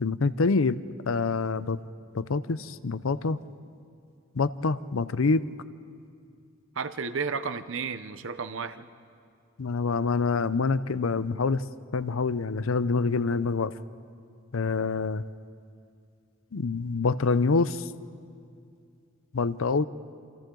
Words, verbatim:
المكان التاني يبقى بط- بطاطس، بطاطا، بطة، بطريق. حرف الب رقم اتنين مش رقم واحد. ما انا ما انا ما انا ك- ب- بحاول أس- بحاول يعني اشغل دماغي كده لان أنا دماغي واقفة. آه، بطرانيوس، بلطاوت،